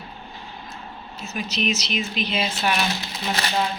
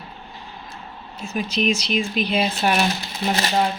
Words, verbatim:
इसमें चीज़ चीज़ भी है, सारा मज़ेदार